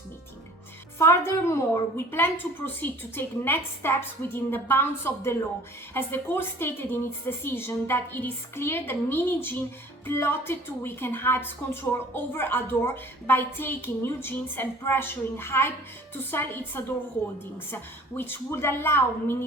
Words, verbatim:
meeting. Furthermore, we plan to proceed to take next steps within the bounds of the law, as the court stated in its decision that it is clear that Minijin plotted to weaken Hype's control over Adore by taking New Jeans and pressuring Hype to sell its Adore holdings, which would allow Mini